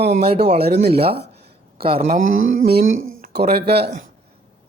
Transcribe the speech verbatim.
നന്നായിട്ട് വളരുന്നില്ല. കാരണം മീൻ കുറേയൊക്കെ